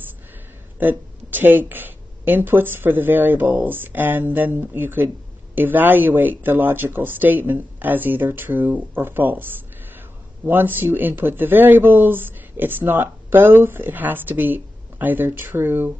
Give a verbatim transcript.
that take inputs for the variables, and then you could evaluate the logical statement as either true or false. Once you input the variables, it's not both, it has to be either true